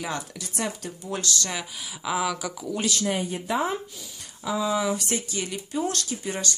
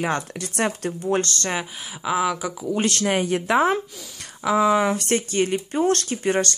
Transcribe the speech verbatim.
Рецепты больше а, как уличная еда, а, всякие лепешки, пирожки.